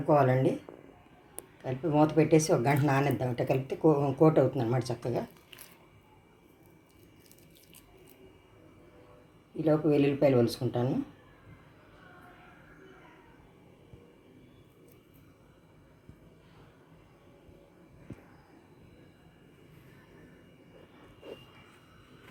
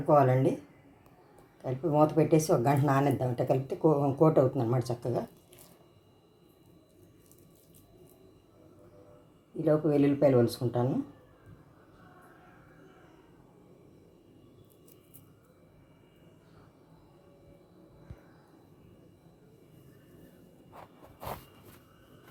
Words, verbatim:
కలుపుకోవాలండి. కలిపి మూత పెట్టేసి ఒక గంట నానేద్దాం. ఇట్లా కలిపితే కో కోట్ అవుతుంది అన్నమాట చక్కగా. ఈలోపు వెల్లుల్లిపాయలు వలుసుకుంటాను.